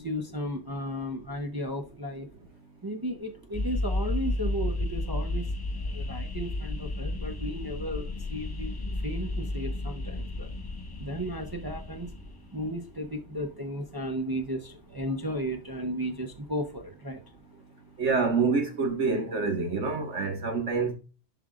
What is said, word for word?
you some um, idea of life. Maybe it, it is always about, it is always uh, right in front of us, but we never see it, we fail to see it sometimes. But then, as it happens, movies depict the things and we just enjoy it and we just go for it, right? Yeah, movies could be encouraging, you know, and sometimes